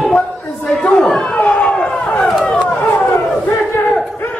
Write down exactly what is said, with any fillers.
What is they doing?